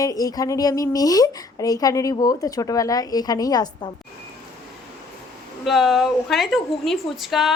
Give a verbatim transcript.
এইখানেরই আমি মেয়ে আর এইখানেরই বউ, তো ছোটোবেলায় এখানেই আসতাম। ওখানে তো ঘুগনি ফুচকা